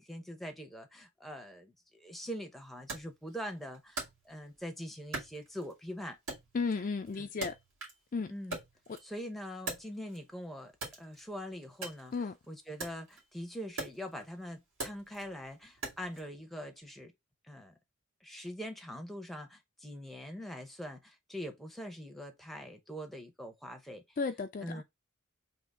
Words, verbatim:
天就在这个呃心里头哈，就是不断的嗯、呃、在进行一些自我批判。嗯嗯，理解。嗯嗯，我所以呢，今天你跟我呃说完了以后呢，嗯，我觉得的确是要把它们摊开来，按照一个就是呃时间长度上几年来算，这也不算是一个太多的一个花费。对的，对的。嗯